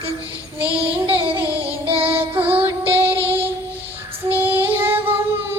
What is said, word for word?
വേണ്ട വേണ്ട കൂട്ടരെ സ്നേഹവും